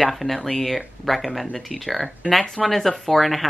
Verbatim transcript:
definitely recommend the teacher. The next one is a four and a half